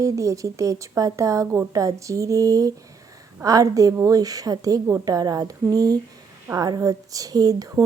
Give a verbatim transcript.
দিয়েছি তেজপাতা, গোটা জিরে, আর দেব এর সাথে গোটা রাঁধুনি আর হচ্ছে ধনে